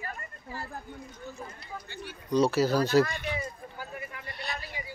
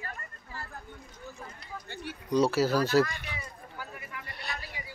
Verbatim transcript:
location से